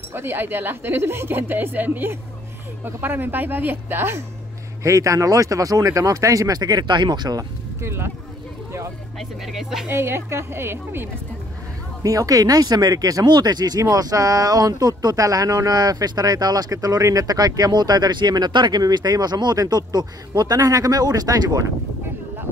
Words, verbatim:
Kotiäiti on lähtenyt liikenteeseen, niin voiko paremmin päivää viettää? Hei, tämähän on loistava suunnitelma. Onko tämä ensimmäistä kertaa Himoksella? Kyllä. Joo, näissä merkeissä. Ei ehkä, ei ehkä viimeistä. Niin okei, näissä merkeissä. Muuten siis Himos äh, on tuttu. Täällähän on äh, festareita, laskettelu, rinnettä, kaikkia muuta. Ei tarvitse siihen mennä tarkemmin, mistä Himos on muuten tuttu. Mutta nähdäänkö me uudestaan ensi vuonna?